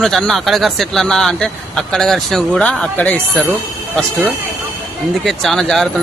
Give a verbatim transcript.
అన్న అక్కడ ఖర్చు ఎట్లా అన్నా అంటే అక్కడ ఖర్చున కూడా అక్కడే ఇస్తారు ఫస్ట్, అందుకే చాలా జాగ్రత్త